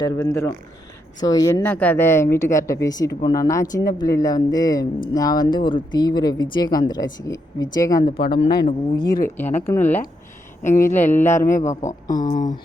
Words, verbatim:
வந்துடும். ஸோ என்ன கதை என் வீட்டுக்கார்ட்ட பேசிட்டு போனான்னா, சின்ன பிள்ளையில் வந்து நான் வந்து ஒரு தீவிர விஜயகாந்த் ரசிகை. விஜயகாந்த் படம்னா எனக்கு உயிர். எனக்குன்னு இல்லை, எங்கள் வீட்டில் எல்லாருமே பார்ப்போம்.